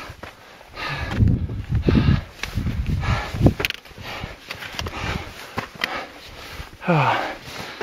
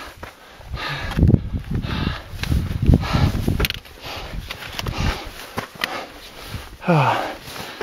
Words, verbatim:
Ah.